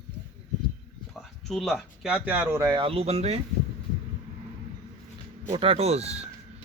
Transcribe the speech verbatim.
चूल्हा क्या तैयार हो रहा है, आलू बन रहे हैं, पोटैटोज।